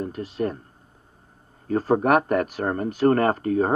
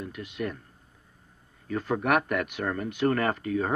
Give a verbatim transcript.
into sin. You forgot that sermon soon after you heard